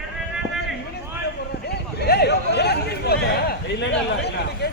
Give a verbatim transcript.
இல்ல இல்ல இல்ல